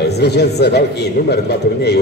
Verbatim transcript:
Zwycięzcę walki numer dwa turnieju.